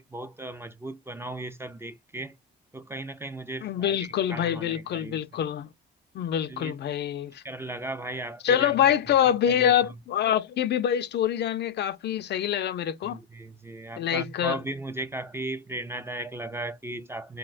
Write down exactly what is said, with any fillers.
बहुत मजबूत बना हूँ ये सब देख के, तो कहीं न कहीं मुझे बिल्कुल खाना भाई, बनाने का बिल्कुल, ये सब। बिल्कुल। बिल्कुल चलिए, भाई। कर लगा भाई आपसे चलो जान भाई, के तो काफ़ी अभी आप मतलब। आपकी भी भाई स्टोरी जान के काफी सही लगा मेरे जी, को। जी, जी, आपका लाइक अनुभव भी मुझे काफ़ी प्रेरणादायक लगा कि आपने